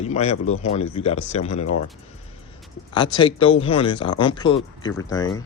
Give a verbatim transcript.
You might have a little harness if you got a seven hundred R. I take those harness, I unplug everything,